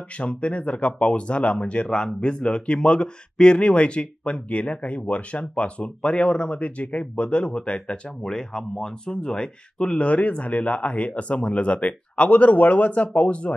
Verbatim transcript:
क्षमतेने जर का पाऊस झाला म्हणजे रान भिजलं की मग पेरणी व्हायची। पण गेल्या काही वर्षांपासून पर्यावरणामध्ये जे काही बदल होत आहेत त्याच्यामुळे हा मॉन्सून जो आहे तो लहरी झालेला आहे असं म्हणलं जाते। अगोदर वळवाचा पाऊस जो